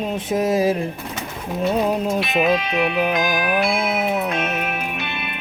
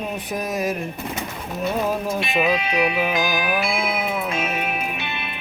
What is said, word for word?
মানুষের মন সতলা।